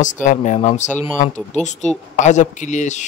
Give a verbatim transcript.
नमस्कार, मेरा नाम सलमान। तो दोस्तों आज आपके लिए